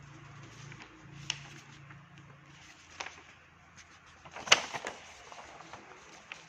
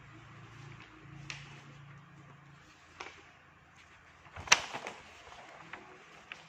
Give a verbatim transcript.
(no speech)